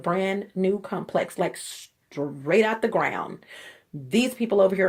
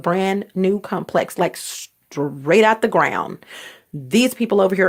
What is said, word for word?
brand new complex, like straight out the ground. These people over here